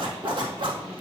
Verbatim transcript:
(no speech)